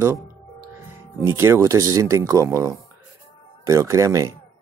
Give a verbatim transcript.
ni quiero que usted se sienta incómodo, pero créame